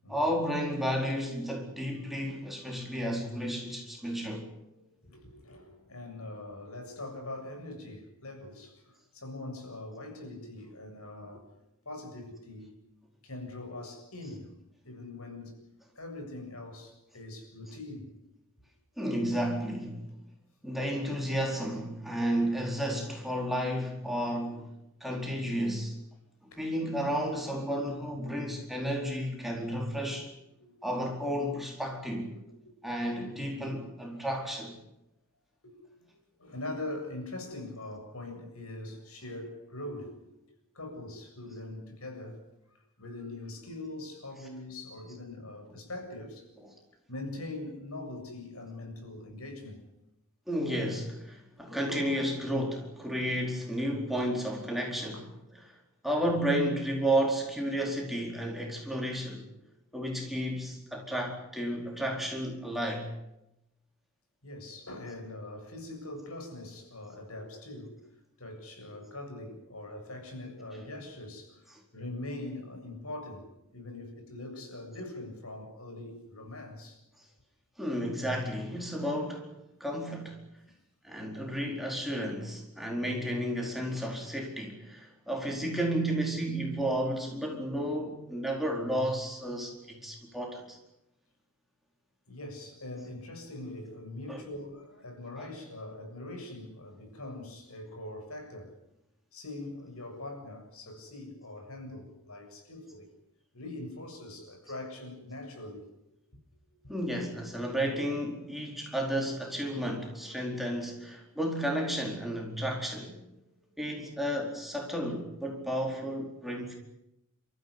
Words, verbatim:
Our brain values that deeply, especially as relationships mature. And uh, let's talk about energy levels. Someone's uh, vitality and uh, positivity can draw us in, even when everything else is routine. Hmm, Exactly. The enthusiasm and a zest for life are contagious. Being around someone who brings energy can refresh our own perspective and deepen attraction. Another interesting uh, point is shared growth. Couples who learn together, whether new skills, hobbies, or even uh, perspectives, maintain novelty and mental engagement. Mm, Yes, continuous growth creates new points of connection. Our brain rewards curiosity and exploration, which keeps attractive attraction alive. Yes, and uh, physical closeness uh, adapts too. Touch, uh, cuddling, or affectionate uh, gestures remain uh, important, even if it looks uh, different from early romance. Hmm, exactly. It's about comfort and reassurance and maintaining a sense of safety. A physical intimacy evolves but no never loses its importance. Yes, and interestingly, a mutual admiration, uh, admiration uh, becomes a core factor. Seeing your partner succeed or handle life skillfully reinforces attraction naturally. Hmm, Yes, and celebrating each other's achievement strengthens both connection and attraction. It's a subtle but powerful reinforcement.